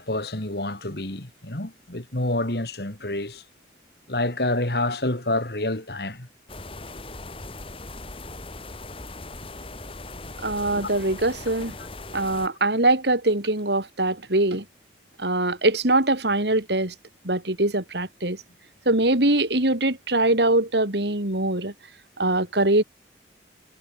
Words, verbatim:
person you want to be, you know, with no audience to impress, like a rehearsal for real time. Uh, the rehearsal, uh, I like uh, thinking of that way. Uh, it's not a final test, but it is a practice. So maybe you did try it out uh, being more uh, courageous